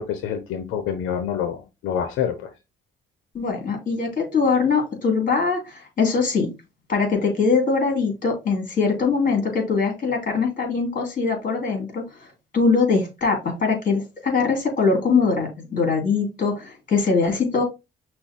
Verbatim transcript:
que ese es el tiempo que mi horno lo, lo va a hacer, pues. Bueno, y ya que tu horno, tú lo vas, eso sí, para que te quede doradito, en cierto momento que tú veas que la carne está bien cocida por dentro, tú lo destapas para que él agarre ese color como dora- doradito, que se vea así todo